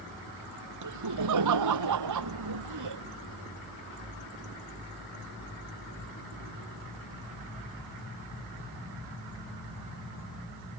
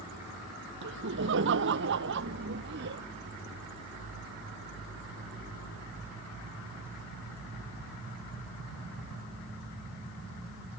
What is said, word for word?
(no speech)